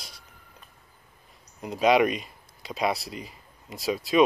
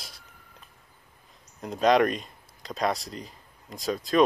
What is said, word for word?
in the battery capacity. And so two